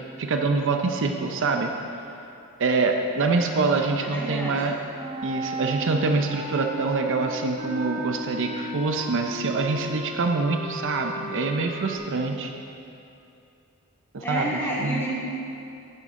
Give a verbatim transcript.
fica dando voto em círculo, sabe? É, na minha escola a gente não tem uma isso, a gente não tem uma estrutura tão legal assim como eu gostaria que fosse, mas assim, a gente se dedica muito, sabe? É meio frustrante. Sabe? É,